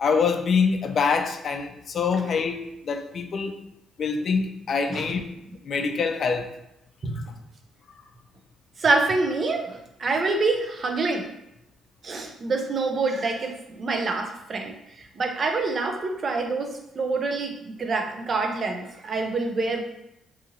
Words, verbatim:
I was being a batch and so high that people will think I need medical help. Surfing me, I will be hugging the snowboard like it's my last friend. But I would love to try those floral gra- garlands. I will wear